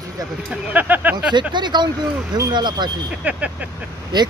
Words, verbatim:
मग शेतकरी काऊन घेऊन राहिला फाशी? एक